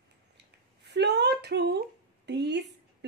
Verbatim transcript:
Flow through these